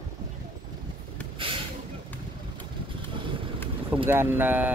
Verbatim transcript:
Không gian